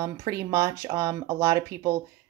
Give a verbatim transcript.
um, pretty much. Um, a lot of people